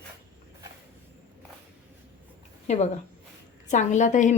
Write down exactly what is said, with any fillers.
हे बघा चांगलं आता हे